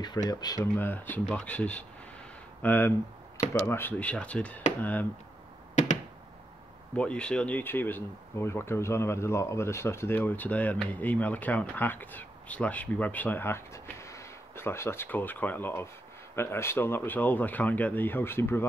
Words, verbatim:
free up some uh, some boxes, um, but I'm absolutely shattered. Um, what you see on YouTube isn't always what goes on. I've had a lot of other stuff to deal with today. I had my email account hacked, slash my website hacked, slash that's caused quite a lot of. Uh, it's still not resolved. I can't get the hosting provider